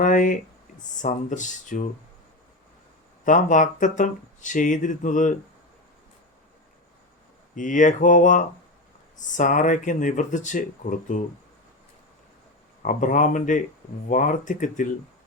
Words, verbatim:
സന്ദർശിച്ചു. താൻ വാഗ്ദത്തം ചെയ്തിരുന്നത് യഹോവ സാറയ്ക്ക് നിവർത്തിച്ച് കൊടുത്തു. അബ്രഹാമിൻ്റെ വാർദ്ധക്യത്തിൽ